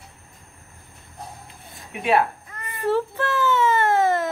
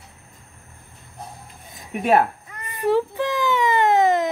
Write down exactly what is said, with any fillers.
കിട്ടിയാ? സൂപ്പർ.